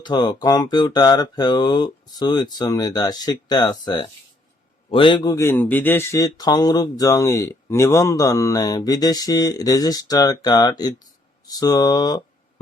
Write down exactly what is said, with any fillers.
컴퓨터 배울 수 있습니다. শিখতে আছে. 외국인 비대시 등록증이 নিবন্ধনে বিদেশি রেজিস্টার কার্ড 있어